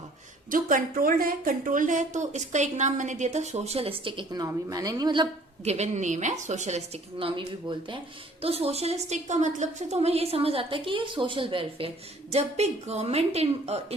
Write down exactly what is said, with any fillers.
जो कंट्रोल्ड है कंट्रोल्ड है तो इसका एक नाम मैंने दिया था सोशलिस्टिक इकोनॉमी, मैंने नहीं मतलब गिवन नेम है, सोशलिस्टिक इकोनॉमी भी बोलते हैं। तो सोशलिस्टिक का मतलब से तो हमें ये समझ आता है कि ये सोशल वेलफेयर, जब भी गवर्नमेंट